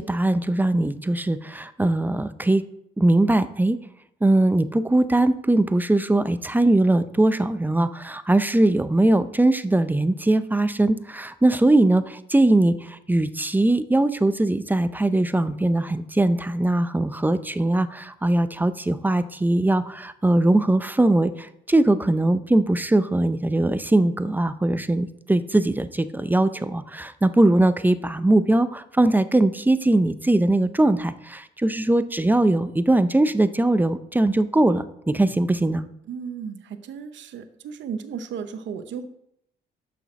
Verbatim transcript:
答案就让你就是，呃，可以明白，哎，嗯，你不孤单，并不是说，哎，参与了多少人啊，而是有没有真实的连接发生。那所以呢，建议你与其要求自己在派对上变得很健谈呐、很合群啊，啊，要挑起话题，要呃融合氛围，这个可能并不适合你的这个性格啊，或者是你对自己的这个要求啊。那不如呢，可以把目标放在更贴近你自己的那个状态，就是说只要有一段真实的交流，这样就够了。你看行不行呢？嗯，还真是，就是你这么说了之后，我就